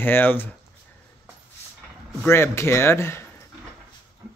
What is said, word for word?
have GrabCAD